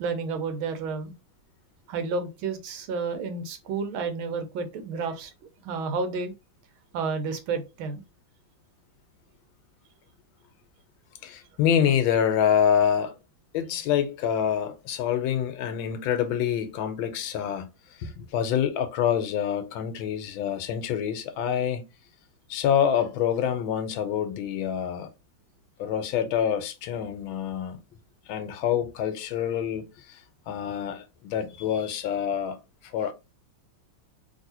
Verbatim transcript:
learning about their um, hieroglyphs uh, in school. I never quite grasped uh, how they uh, displayed them. Me neither. Uh, it's like uh, solving an incredibly complex uh, puzzle across uh, countries, uh, centuries. I saw a program once about the uh, Rosetta Stone uh, and how cultural uh, that was uh, for